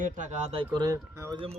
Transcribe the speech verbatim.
টাকা আদায় করে